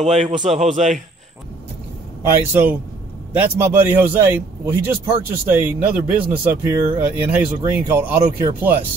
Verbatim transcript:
What's up, Jose? All right, so that's my buddy Jose. Well, he just purchased a, another business up here uh, in Hazel Green called Auto Care Plus.